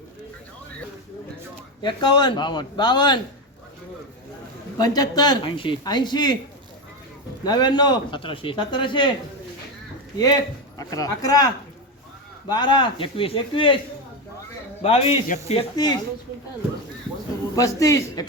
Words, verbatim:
एकावन्न बावन्न पंच्याहत्तर ऐंशी ऐंशी नव्याण्णव सतराशे सतराशे एक अकरा अकरा बारा एकवीस एकवीस बावीस एकतीस पस्तीस